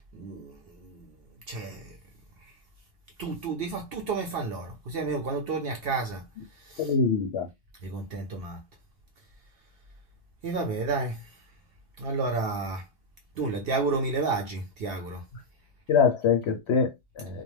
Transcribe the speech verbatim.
cioè tu, tu devi fare tutto come fanno loro, così almeno quando torni a casa sei contento matto. E vabbè dai, allora nulla, ti auguro mille vagi, ti auguro. Grazie anche a te. Eh...